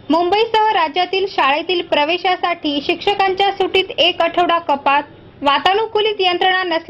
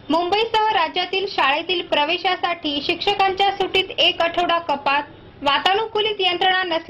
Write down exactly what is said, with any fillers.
मुंबईसह राज्यातील शाळेतील प्रवेशासाठी शिक्षकांच्या सुटीत एक आठवडा कपात, वातानुकूलित यंत्रणा नसल्याने